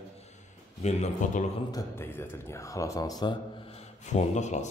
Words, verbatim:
vendan patologini katta ezatilgan. Xalosansa fonda